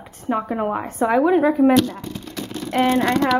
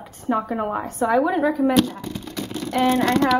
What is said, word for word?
not gonna lie, so I wouldn't recommend that. And I have